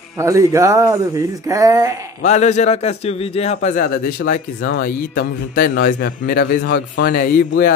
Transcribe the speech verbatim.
Tá ligado, filho? Esquece. Valeu, geral que assistiu o vídeo aí, rapaziada. Deixa o likezão aí. Tamo junto, é nóis. Minha primeira vez no ROG Phone aí, buia.